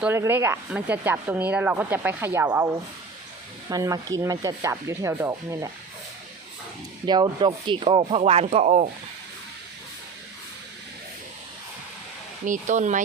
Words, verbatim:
ตัวเล็กๆอ่ะมันจะจับตรงนี้แล้วเราก็จะไปเขย่าเอามันมากินมันจะจับอยู่แถวดอกนี่แหละเดี๋ยวดอกจิกออกผักหวานก็ออกมีต้นไม้